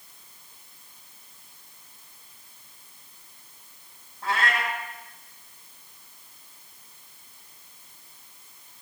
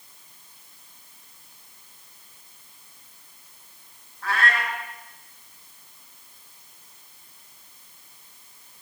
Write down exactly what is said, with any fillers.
(no speech)